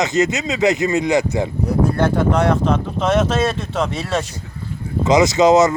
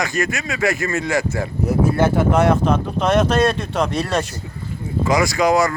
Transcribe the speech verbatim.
Yedin mi peki milletten? Ya milletten dayak tattık, dayak da yedik tabii illa ki. Karış kavarlı.